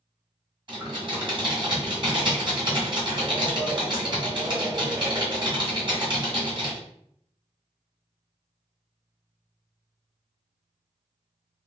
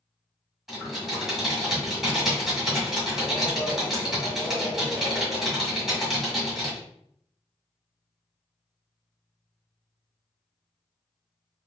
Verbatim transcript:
(no speech)